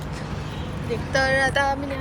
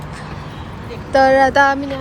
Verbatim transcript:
तर आता आम्ही